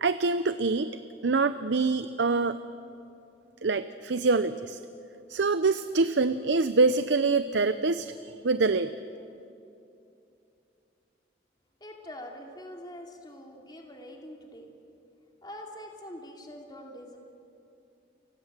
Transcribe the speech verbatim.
I came to eat, not be a like physiologist. So this Stephen is basically a therapist with the lid. It uh, refuses to give a rating today. Uh, said some dishes don't deserve.